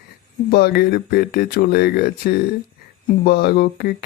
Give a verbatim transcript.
বাঘের পেটে চলে গেছে। বাঘ ওকে